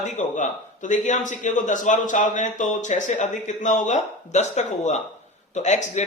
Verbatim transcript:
अधिक होगा। तो देखिए हम सिक्के को दस बार उछाल रहे हैं तो छह से अधिक कितना होगा, दस तक होगा। तो x